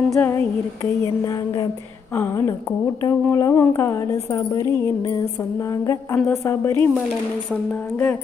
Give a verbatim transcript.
இருக்கு என்னாங்க. ஆன கூட்ட உலகம் காடு சபரின்னு சொன்னாங்க, அந்த சபரி மலைன்னு சொன்னாங்க.